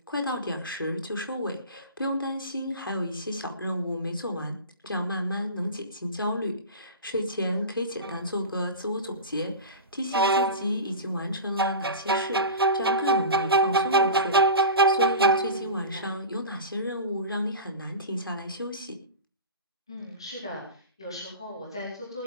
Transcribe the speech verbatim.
快到点儿时就收尾，不用担心还有一些小任务没做完，这样慢慢能减轻焦虑。睡前可以简单做个自我总结，提醒自己已经完成了哪些事，这样更容易放松入睡。所以最近晚上有哪些任务让你很难停下来休息？嗯，是的，有时候我在做作